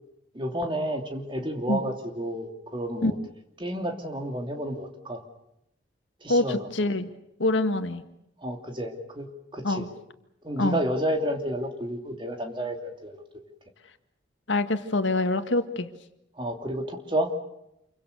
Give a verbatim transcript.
요번에 좀 애들 음. 모아가지고 그런 뭐 음. 게임 같은 거 한번 해보는 거 어떨까? 어, 피씨 방으로. 좋지. 오랜만에. 어, 그제 그 그치. 어, 그럼 네가 어. 여자애들한테 연락 돌리고 내가 남자애들한테 연락 돌릴게. 알겠어. 내가 연락해볼게. 어, 그리고 톡 줘.